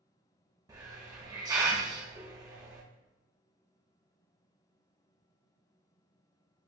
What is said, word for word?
(no speech)